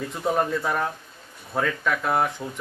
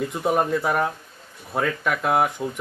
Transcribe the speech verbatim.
নিচুতলার নেতারা ঘরের টাকা শৌচ